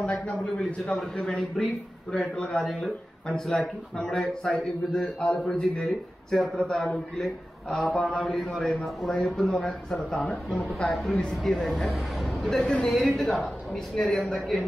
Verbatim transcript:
Contact നമ്പറിൽ വിളിച്ചിട്ട് അവർക്ക് വേണമെങ്കിൽ ബ്രീഫ് ആയിട്ടുള്ള കാര്യങ്ങൾ മനസ്സിലാക്കി നമ്മുടെ ഇത് ആലപ്പുഴ ജില്ലയിൽ ചേർത്തല താലൂക്കിലെ പാണാവലി എന്ന് പറയുന്ന ഉളയപ്പ് എന്ന് പറയുന്ന സ്ഥലത്താണ് നമുക്ക് ഫാക്ടറി വിസിറ്റ് ചെയ്ത് കഴിഞ്ഞാൽ ഇതൊക്കെ നേരിട്ട് കാണാം. മെഷീനറി എന്തൊക്കെയുണ്ട്,